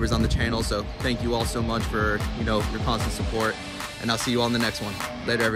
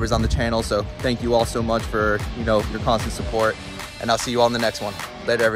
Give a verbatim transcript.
on the channel. So thank you all so much for, you know, your constant support, and I'll see you all in the next one. Later, everyone.